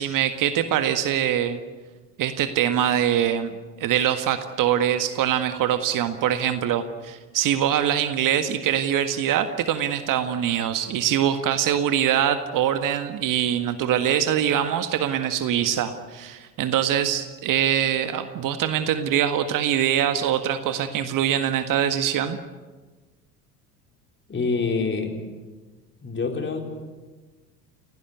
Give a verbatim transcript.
Dime, ¿qué te parece este tema de, de los factores con la mejor opción? Por ejemplo, si vos hablas inglés y querés diversidad, te conviene Estados Unidos. Y si buscas seguridad, orden y naturaleza, digamos, te conviene Suiza. Entonces, eh, ¿vos también tendrías otras ideas o otras cosas que influyen en esta decisión? Y yo creo